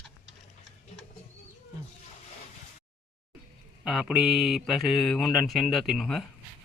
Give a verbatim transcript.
આપણી પાસે હોન્ડા સેન્ડાતીનું હે